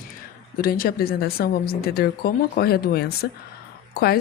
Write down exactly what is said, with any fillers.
Durante a apresentação, vamos entender como ocorre a doença, quais